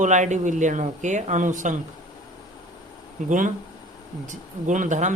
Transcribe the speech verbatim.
collide विलयनों के अणुसंघ गुण गुणधर्म